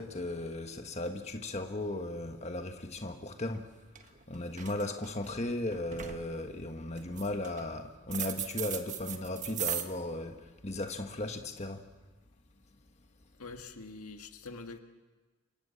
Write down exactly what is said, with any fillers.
Euh, ça, ça habitue le cerveau euh, à la réflexion à court terme. On a du mal à se concentrer euh, et on a du mal à... On est habitué à la dopamine rapide, à avoir euh, les actions flash, et cetera. Ouais, je suis, je suis totalement d'accord.